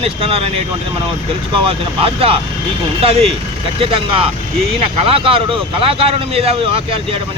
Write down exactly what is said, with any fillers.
ఇస్తున్నారనేటువంటిది మనం తెలుసుకోవాల్సిన బాధ్యత మీకు ఉంటుంది. ఖచ్చితంగా ఈయన కళాకారుడు కళాకారుడి మీద వాక్యాలు చేయడం